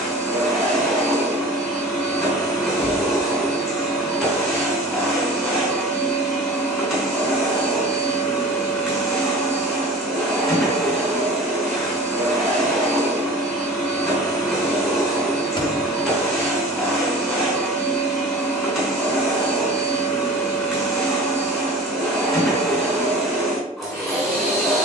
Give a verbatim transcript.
(no speech)